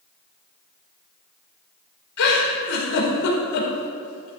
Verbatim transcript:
(no speech)